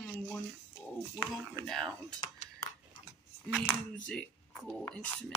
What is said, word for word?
one world-renowned musical instrument.